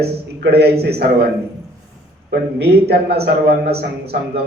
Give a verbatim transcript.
इकडे यायचे सर्वांनी, पण मी त्यांना सर्वांना समजावून